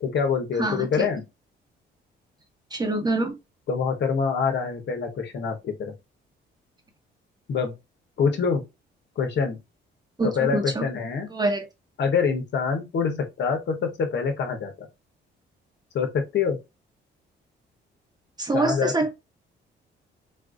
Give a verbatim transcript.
तो क्या बोलती है, हाँ शुरू ठीक, करें? शुरू करो। तो मोहतरमा आ रहा है पहला क्वेश्चन आपकी तरफ। ब- पूछ लो क्वेश्चन। तो पूछो पहला पूछो। क्वेश्चन है, गो अहेड। अगर इंसान उड़ सकता तो सबसे पहले कहाँ जाता? सोच सकती हो? कहाँ सोच तो जाता? सक